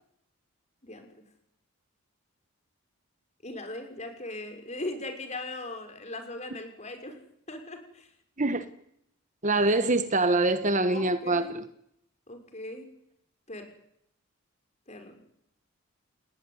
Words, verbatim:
Diantres. Y la D, ya que ya, que ya veo la soga en el cuello. La D sí está, la D está en la línea Ok, cuatro. ok. Per, perro.